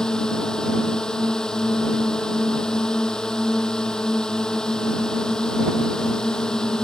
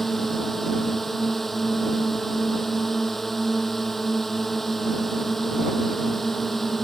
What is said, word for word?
(no speech)